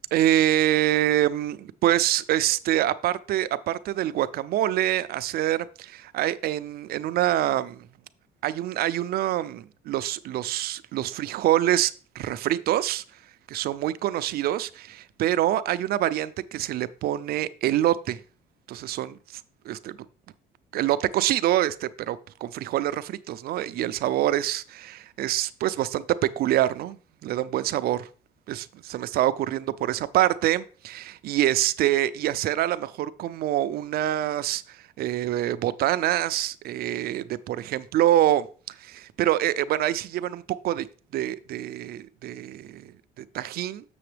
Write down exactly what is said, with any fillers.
Em, pues, este, aparte, aparte del guacamole, hacer, hay, en, en una, hay un, hay una, los, los, los frijoles refritos, que son muy conocidos, pero hay una variante que se le pone elote. Entonces son, este, elote cocido, este, pero con frijoles refritos, ¿no? Y el sabor es, es, pues, bastante peculiar, ¿no? Le da un buen sabor. Es- se me estaba ocurriendo por esa parte. Y este, y hacer a lo mejor como unas eh, botanas eh, de, por ejemplo, pero eh, eh, bueno, ahí sí llevan un poco de, de, de, de- de tajín,